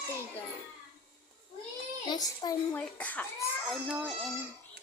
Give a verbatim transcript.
bigger. Let's find more cats. I know in